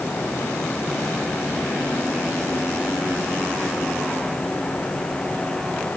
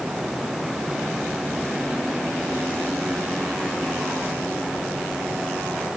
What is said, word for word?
(no speech)